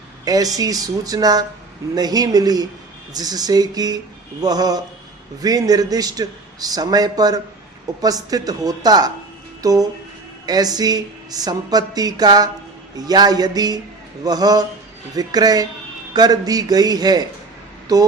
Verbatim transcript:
ऐसी सूचना नहीं मिली जिससे कि वह विनिर्दिष्ट समय पर उपस्थित होता, तो ऐसी संपत्ति का या यदि वह विक्रय कर दी गई है तो